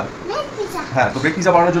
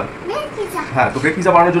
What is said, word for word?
হ্যাঁ, তো bread pizza বানানোর জন্য